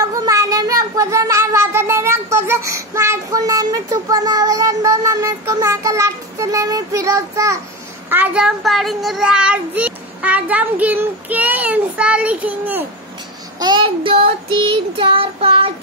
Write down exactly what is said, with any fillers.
Kumain aku tu main water ni aku tu main pun ni cuman awalan tu nama aku main kelat tu ni pirosa. आज हम पढ़ेंगे राजी। आज हम गिन के इंसान लिखेंगे एक दो तीन चार पाँच